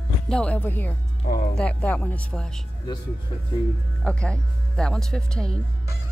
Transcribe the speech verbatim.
No, over here. Um, that that one is flush. This one's fifteen. Okay, that one's fifteen.